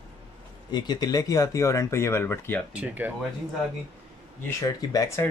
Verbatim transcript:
एक ये तिल्ले की आती है और एंड पे ये वेलवेट की आती है। ठीक है, ओवरजीन्स आ गई। ये शर्ट की बैक साइड